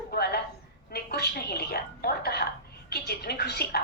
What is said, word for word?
वाला ने कुछ नहीं लिया और कहा कि जितनी खुशी